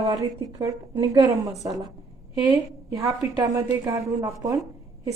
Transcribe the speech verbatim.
ज्वारी तिखट आणि गरम मसाला हे ह्या पिठामध्ये घालून आपण हे